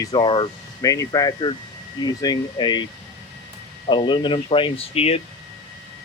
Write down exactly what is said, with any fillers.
These are manufactured using a aluminum frame skid